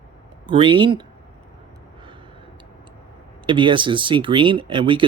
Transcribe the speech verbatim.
green. If you guys can see green, and we could